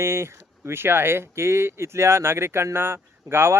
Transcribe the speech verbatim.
विषय आहे की इथल्या नागरिकांना गावात